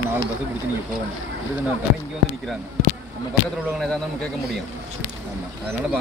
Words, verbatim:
நாலு பஸ்ஸு பிடிச்சி நீங்கள் போகணும். விருதுநகர் இங்கே வந்து நிற்கிறாங்க. நம்ம பக்கத்தில் உள்ளவங்க ஏதாவது நம்ம கேட்க முடியும். ஆமாம், அதனால்